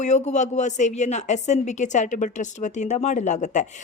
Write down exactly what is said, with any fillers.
ಉಪಯೋಗವಾಗುವ ಸೇವೆಯನ್ನು S N B K charitable trust ವತಿಯಿಂದ ಮಾಡಲಾಗುತ್ತೆ.